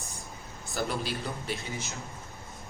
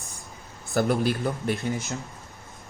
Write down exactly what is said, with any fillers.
सब लोग लिख लो डेफिनेशन।